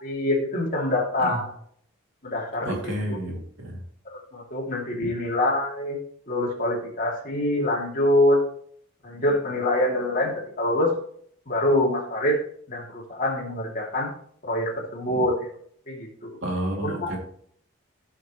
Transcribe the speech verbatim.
itu bisa mendaftar mendaftar Oke, itu oke. terus masuk nanti dinilai lulus kualifikasi lanjut lanjut penilaian dan lain-lain ketika lulus baru Mas Farid dan perusahaan yang mengerjakan proyek tersebut ya. Seperti gitu. Oh, oke.